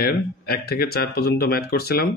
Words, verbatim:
এর এক থেকে চার পর্যন্ত ম্যাথ করছিলাম।